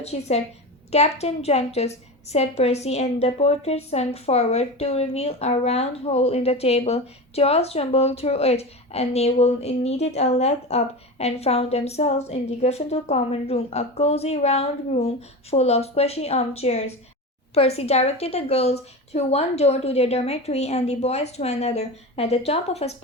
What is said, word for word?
she said. "Captain Junctus," said Percy, and the portrait sunk forward to reveal a round hole in the table. Charles trembled through it, and Neville needed a leg up, and found themselves in the Gryffindor common room, a cosy round room full of squishy armchairs. Percy directed the girls through one door to their dormitory and the boys through another. At the top of a